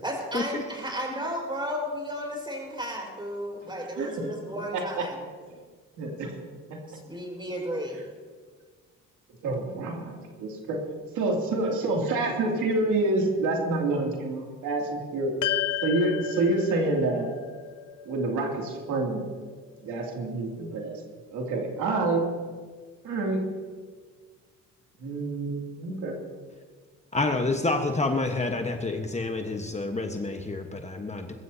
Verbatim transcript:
That's I I know, bro. We on the same path, bro. Like there was just one time. we we agree. So, so so so Fast and Furious. That's not going to count. Fast and Furious. So you're so you're saying that when The Rock is funny, that's when he's the best. Okay. All right. All right. Mm, okay. I don't know. This is off the top of my head. I'd have to examine his uh, resume here, but I'm not